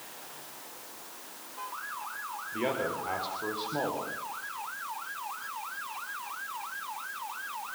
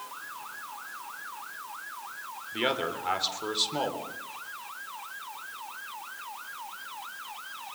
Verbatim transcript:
The other asked for a small one.